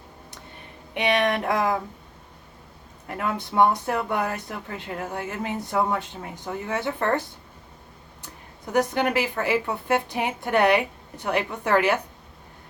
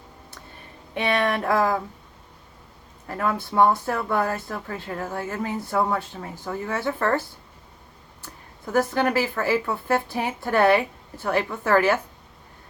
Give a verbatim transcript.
And um, I know I'm small still, but I still appreciate it. Like, it means so much to me. So you guys are first. So this is going to be for April fifteenth today until April thirtieth.